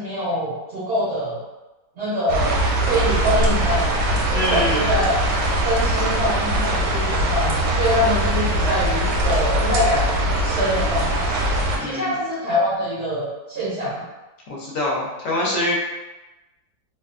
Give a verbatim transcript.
没有足够的那个电力供应的的一个分析方面去的话，对他们就是处在于一个不太敢生的状态。其实像这是台湾的一个现象。我知道台湾生育